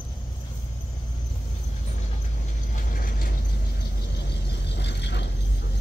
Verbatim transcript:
(no speech)